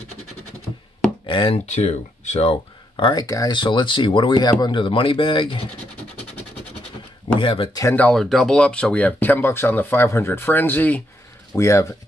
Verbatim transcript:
and two. So, all right, guys, so let's see. What do we have under the money bag? We have a ten dollar double up, so we have ten bucks on the five hundred Frenzy. We have